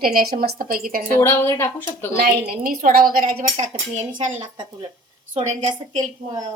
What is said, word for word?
त्याने असे मस्तपैकी त्यांना सोडा वगैरे टाकू शकतो? नाही नाही, मी सोडा वगैरे अजिबात टाकत नाही आणि छान लागतात. उलट सोड्याने जास्त तेल